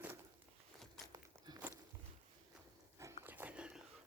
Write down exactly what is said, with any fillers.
จะเป็น